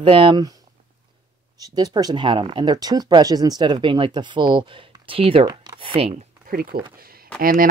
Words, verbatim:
them. This person had them. And they're toothbrushes instead of being like the full teether thing. Pretty cool. And then